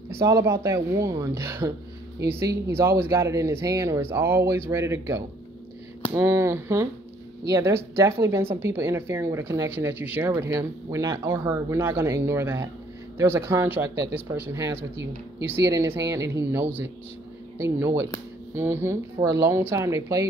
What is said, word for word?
It's all about that wand. You see, he's always got it in his hand, or it's always ready to go. Mm-hmm. Yeah, there's definitely been some people interfering with a connection that you share with him. We're not, or her. We're not going to ignore that. There's a contract that this person has with you. You see it in his hand, and he knows it. They know it. Mm-hmm. For a long time, they played